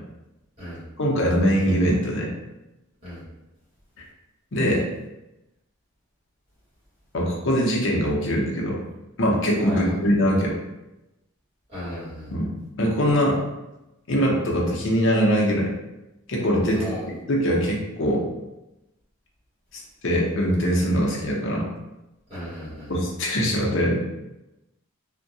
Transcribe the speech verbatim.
今回はメインイベントで。で、まあ、ここで事件が起きるんだけど、まあ結構グリグリなわけよ。うん。こんな、今とかと気にならないぐらい。結構俺出てる時は結構、吸って運転するのが好きだから、吸ってるしまで、